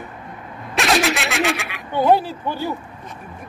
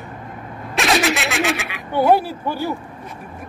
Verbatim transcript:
Oh, I need for you.